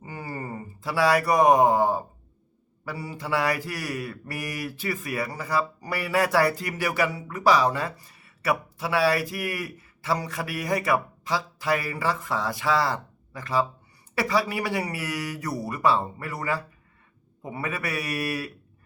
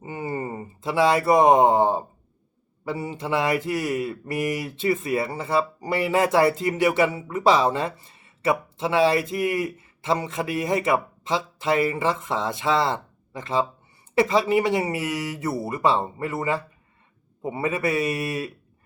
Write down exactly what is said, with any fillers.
อืมทนายก็เป็นทนายที่มีชื่อเสียงนะครับไม่แน่ใจทีมเดียวกันหรือเปล่านะกับทนายที่ทำคดีให้กับพรรคไทยรักษาชาตินะครับไอ้พรรคนี้มันยังมีอยู่หรือเปล่าไม่รู้นะผมไม่ได้ไป